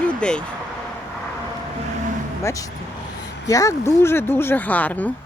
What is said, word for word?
людей. Бачите? Як дуже-дуже гарно.